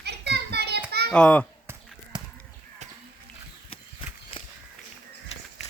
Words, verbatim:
ആ